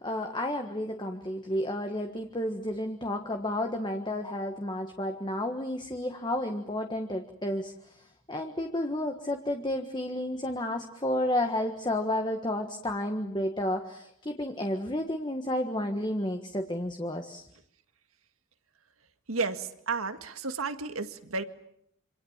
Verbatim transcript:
Uh, I agree the completely. Earlier, people didn't talk about the mental health much, but now we see how important it is. And people who accepted their feelings and ask for uh, help survival thoughts time better. Keeping everything inside only makes the things worse. Yes, and society is very